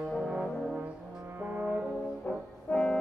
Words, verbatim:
(no speech)